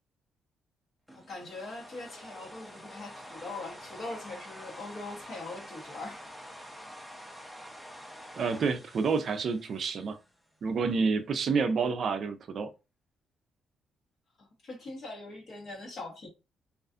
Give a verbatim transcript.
我感觉这些菜肴都离不开土豆了，土豆才是欧洲菜肴的主角儿。呃，对，土豆才是主食嘛。如果你不吃面包的话，就是土豆。这听起来有一点点的小品。